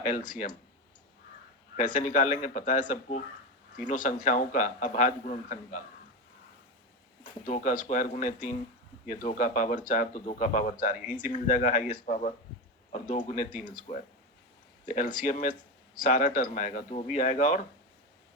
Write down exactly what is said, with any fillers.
LCM कैसे निकालेंगे पता है सबको, तीनों संख्याओं का अभाज्य गुणनखंड निकालेंगे। दो का स्क्वायर गुने तीन, ये दो का पावर चार, तो दो का पावर चार यहीं से मिल जाएगा हाईएस्ट पावर, और दो गुने तीन स्क्वायर, तो एलसीएम में सारा टर्म आएगा, दो भी आएगा और